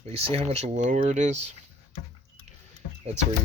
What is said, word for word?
But you see how much lower it is? That's where you